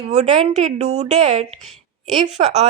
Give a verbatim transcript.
wouldn't do that if I